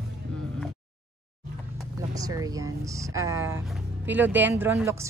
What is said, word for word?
Mm. Luxurians. Uh, Philodendron luxurians.